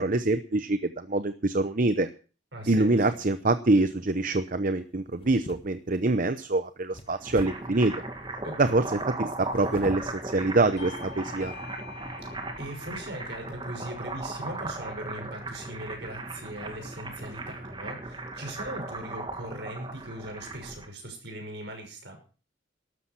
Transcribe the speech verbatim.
parole semplici che dal modo in cui sono unite. Ha senso. Illuminarsi infatti suggerisce un cambiamento improvviso, mentre d'immenso apre lo spazio all'infinito. La forza infatti sta proprio nell'essenzialità di questa poesia. E forse anche altre poesie brevissime possono avere un impatto simile grazie all'essenzialità, no? Ci sono autori o correnti che usano spesso questo stile minimalista?